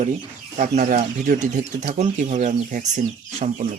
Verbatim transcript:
করি। তো আপনারা ভিডিওটি দেখতে থাকুন কিভাবে আমি ভ্যাকসিন সম্পন্ন